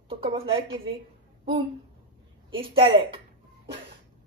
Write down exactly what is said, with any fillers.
Tocamos like easy. Boom. Easter egg.